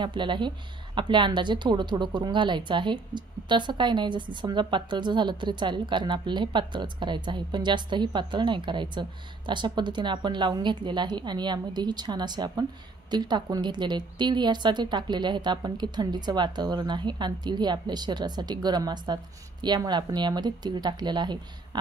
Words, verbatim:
आपल्याला हे आपल्या अंदाजे थोडं थोडं करून घालायचं आहे। तसं काही नाही, जसं समजा पातळ जर झालं तरी चालेल, कारण आपल्याला हे पातळच करायचं आहे, पण जास्तही पातळ नाही करायचं। तर अशा पद्धतीने आपण लावून घेतलेलं आहे आणि यामध्येही छान असे आपण तीळ टाकून घेतलेले आहेत। तीळ यासाठी टाकलेले आहेत आपण की थंडीचं वातावरण आहे आणि तीळ हे आपल्या शरीरासाठी गरम असतात, यामुळे आपण यामध्ये तीळ टाकलेलं आहे।